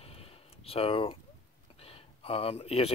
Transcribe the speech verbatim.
So um, using